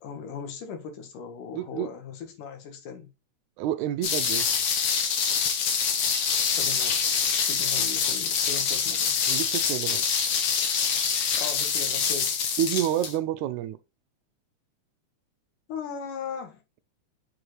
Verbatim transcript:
هو هو مش سبعة فوت يا اسطى، هو دو دو هو هو ستة تسعة ستة عشرة. هو امبيد قد ايه؟ استنى انا اكيد مثلا ممكن سبعة فوت مثلا. امبيد ستة ولا لا؟ اه بس كده بس ايه دي هو واقف جنبه اطول منه. اه